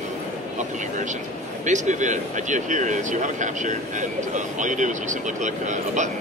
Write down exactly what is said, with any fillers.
upcoming versions. Basically, the idea here is you have a capture, and um, all you do is you simply click uh, a button